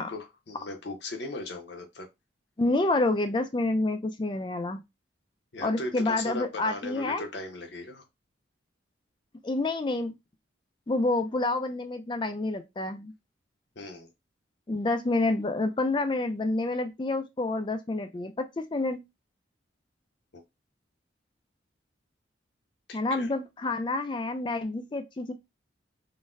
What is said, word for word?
तो मैं भूख से नहीं मर जाऊँगा तब तक। नहीं मरोगे, दस मिनट में कुछ नहीं होने वाला। यार और तो उसके इतना बाद सारा अब बनाने आती में भी है। तो टाइम लगेगा। नहीं नहीं, वो वो पुलाव बनने में इतना टाइम नहीं लगता है। हम्म। दस मिनट, पंद्रह मिनट बनने में लगती है उसको, और दस मिनट ये पच्चीस मिनट। है ना, ठीक है। अब जब खाना है मैगी से अच्छी चीज